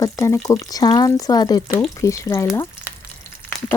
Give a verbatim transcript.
पत्त्याने खूप छान स्वाद येतो फिश फ्रायला.